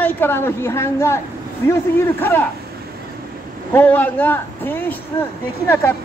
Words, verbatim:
内からの批判が強すぎるから法案が提出できなかった。